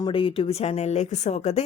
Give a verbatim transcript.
നമ്മുടെ യൂട്യൂബ് ചാനലിലേക്ക് സ്വാഗതം.